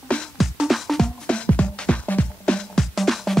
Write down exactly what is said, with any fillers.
(no speech)